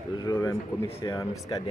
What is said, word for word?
Toujours même commissaire Muscadet.